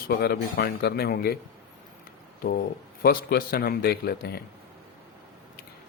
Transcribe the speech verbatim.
वगैरह भी फाइंड करने होंगे। तो फर्स्ट क्वेश्चन हम देख लेते हैं।